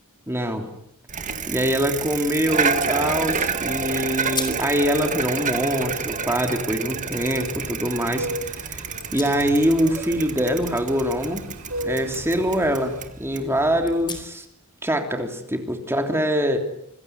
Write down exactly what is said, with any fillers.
Não. E aí ela comeu e tal, e aí ela virou um monstro, pá, depois de um tempo e tudo mais. E aí o filho dela, o Hagoromo, é, selou ela em vários chakras. Tipo, chakra é